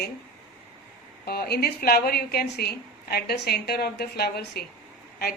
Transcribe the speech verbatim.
Uh, in this flower you can see at the center of the flower, see at